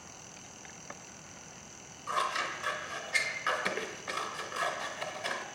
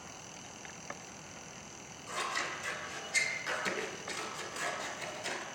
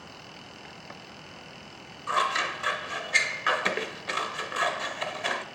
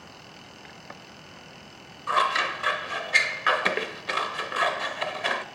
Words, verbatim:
(no speech)